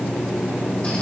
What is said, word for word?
(no speech)